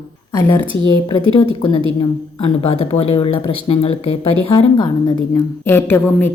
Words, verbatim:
അലർജിയെ പ്രതിരോധിക്കുന്നതിനും അണുബാധ പോലെയുള്ള പ്രശ്നങ്ങൾക്ക് പരിഹാരം കാണുന്നതിനും ഏറ്റവും